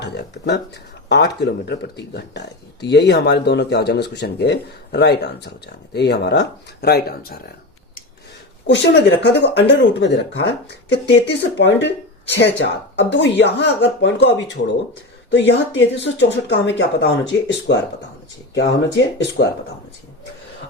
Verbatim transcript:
हजार कितना आठ किलोमीटर प्रति घंटा आएगी। तो यही हमारे दोनों क्या हो जाएंगे इस क्वेश्चन के राइट आंसर हो जाएंगे। तो यही हमारा राइट आंसर है। क्वेश्चन में दे रखा है, देखो अंडर रूट में दे रखा है कि तैतीस पॉइंट छह चार। अब देखो यहां अगर पॉइंट को अभी छोड़ो तो यहां तैतीस सौ चौसठ का हमें क्या पता होना चाहिए, स्क्वायर पता होना चाहिए। क्या होना चाहिए, स्क्वायर पता होना चाहिए।